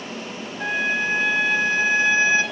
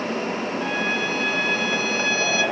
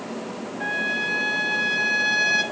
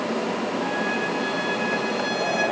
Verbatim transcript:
(no speech)